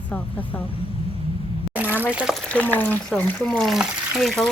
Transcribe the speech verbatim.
สอบกระสอบน้ำไว้สักชั่วโมงสองชั่วโมงให้เขา